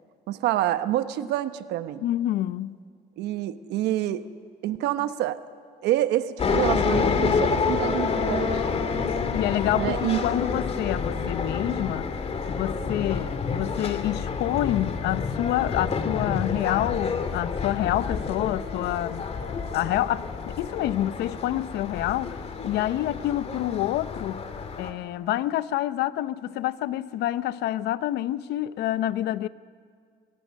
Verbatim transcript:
vamos falar, motivante para mim. Uhum. E, e então, nossa, esse tipo de relacionamento é fundamental. E é legal porque é. quando você é você mesma, você, você expõe a sua, a sua real, a sua real pessoa, a sua, a real, a, isso mesmo, você expõe o seu real, e aí aquilo para o outro é, vai encaixar exatamente, você vai saber se vai encaixar exatamente uh, na vida dele.